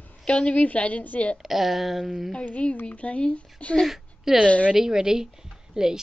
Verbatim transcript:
Go on the replay, I didn't see it. Um. Are you replaying? No, no, ready, ready. Lee.